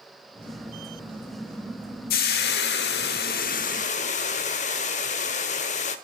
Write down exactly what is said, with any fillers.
(no speech)